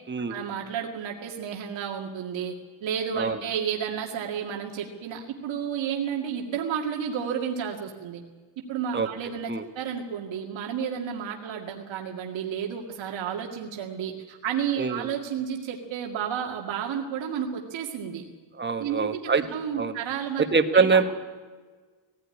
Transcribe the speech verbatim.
హ్మ్. మనం మాట్లాడుకున్నట్టే స్నేహంగా ఉంటుంది. లేదు అవును. అంటే ఏదన్నా సరే మనం చెప్పిన ఇప్పుడు ఏంటంటే ఇద్దరి మాటలకి గౌరవించాల్సొస్తుంది. ఇప్పుడు మా ఓకే. వాళ్ళేదన్నా హ్మ్. చెప్పారనుకోండి, మనం ఏదన్నా మాట్లాడడం కానివ్వండి, లేదు ఒకసారి ఆలోచించండి అని హ్మ్. ఆలోచించి చెప్పే భావ భావన కూడా మనకొచ్చేసింది. అవును. అవును. ఎందుకిది అయి మనం అవును. తరాల అయితే మధ్య ఎప్పుడన్నా తేడా